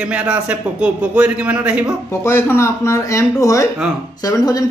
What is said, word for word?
camera আছে Poco Poco এর কিমানত আহিব পোকো এখন আপোনাৰ এম টু হয় seven thousand